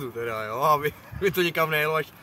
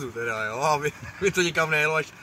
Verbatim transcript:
Teda jo, aby mi to nikam nejelo až